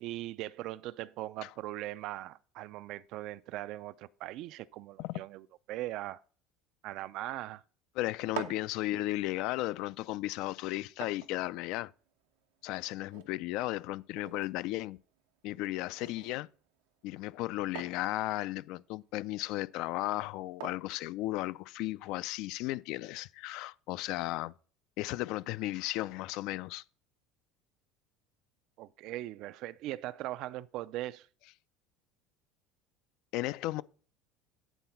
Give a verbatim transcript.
y de pronto te ponga problemas al momento de entrar en otros países como la Unión Europea, Panamá. Pero es que no me pienso ir de ilegal o de pronto con visado turista y quedarme allá. O sea, esa no es mi prioridad, o de pronto irme por el Darién. Mi prioridad sería irme por lo legal, de pronto un permiso de trabajo, algo seguro, algo fijo, así, ¿sí me entiendes? O sea, esa de pronto es mi visión, más o menos. Ok, perfecto. ¿Y estás trabajando en pos de eso? En estos momentos